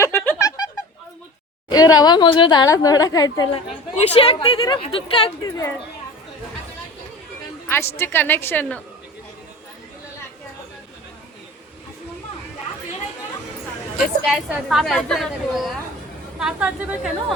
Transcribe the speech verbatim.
ರವ ಮಗಳು ದಾಳ ನೋಡಕ್ ಆಯ್ತಲ್ಲ. ಖುಷಿ ಆಗ್ತಿದ್ದೀರ, ದುಃಖ ಆಗ್ತಿದೆ. ಅಷ್ಟು ಕನೆಕ್ಷನ್.